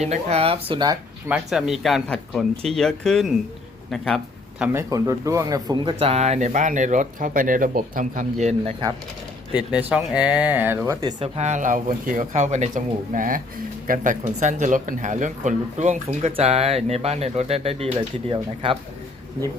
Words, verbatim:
นะครับสุนัขมักจะมีการผัดขนที่เยอะขึ้นนะครับทำให้ขนรดร่วงเนี่ยฟุ้งกระจายในบ้านในรถเข้าไปในระบบทำความเย็นนะครับติดในช่องแอร์หรือว่าติดเสื้อผ้าเราบางทีก็เข้าไปในจมูกนะการตัดขนสั้นจะลดปัญหาเรื่องขนรดร่วงฟุ้งกระจายในบ้านในรถได้ได้ดีเลยทีเดียวนะครับ